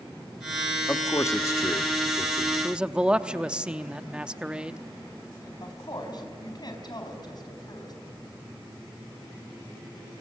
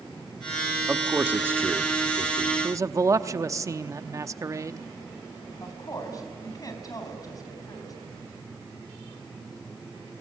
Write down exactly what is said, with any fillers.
Of course it's true. It was a voluptuous scene, that masquerade. Of course. You can't tell it just at first.